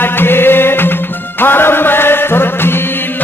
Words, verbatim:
हर में सुरती